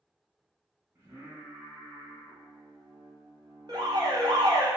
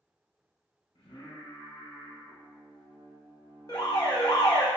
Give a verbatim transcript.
(no speech)